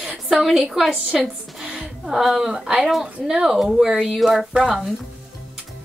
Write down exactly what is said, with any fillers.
So many questions. Um, I don't know where you are from.